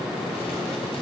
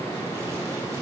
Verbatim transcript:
(no speech)